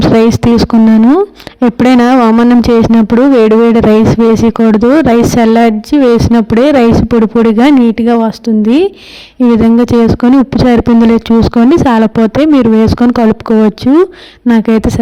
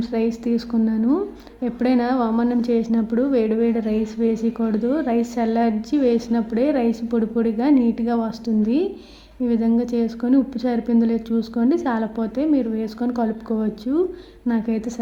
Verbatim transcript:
Rice తీసుకున్నాను. ఎప్పుడైనా వామన్నం చేసినప్పుడు వేడివేడి రైస్ వేయకూడదు. రైస్ చల్లార్చి వేసినప్పుడే రైస్ పొడి పొడిగా నీట్గా వస్తుంది. ఈ విధంగా చేసుకొని ఉప్పు సరిపోయిందో లేదో చూసుకొని సాలపోతే మీరు వేసుకొని కలుపుకోవచ్చు. నాకైతే